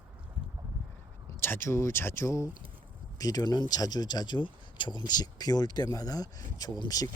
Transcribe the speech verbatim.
자주 자주 비료는 자주 자주 조금씩 비 올 때마다 조금씩